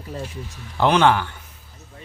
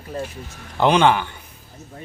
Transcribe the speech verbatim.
అవునా?